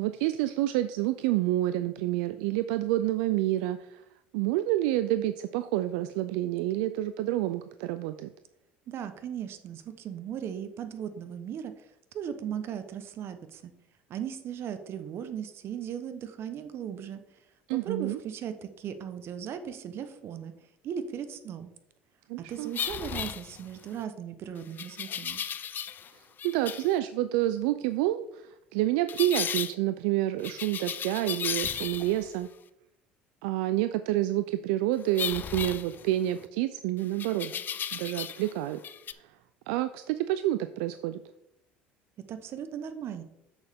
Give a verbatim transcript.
Вот если слушать звуки моря, например, или подводного мира, можно ли добиться похожего расслабления или это уже по-другому как-то работает? Да, конечно, звуки моря и подводного мира тоже помогают расслабиться. Они снижают тревожность и делают дыхание глубже. Попробуй Мгм. включать такие аудиозаписи для фона или перед сном. А ты Хорошо. замечала разницу между разными природными звуками? Да, ты знаешь, вот э, звуки волн для меня приятнее, чем, например, шум дождя или шум леса. А некоторые звуки природы, например, вот пение птиц, меня наоборот даже отвлекают. А, кстати, почему так происходит? Это абсолютно нормально.